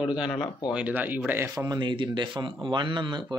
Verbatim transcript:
കൊടുക്കാനുള്ള പോയിന്റ് ഇതാ ഇവിടെ എഫ് എം എന്ന് എഴുതിയിട്ടുണ്ട്. എഫ് എം വൺ എന്ന്